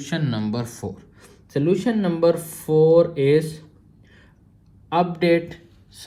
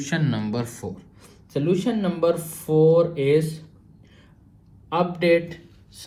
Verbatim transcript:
Solution number four. Solution number four is update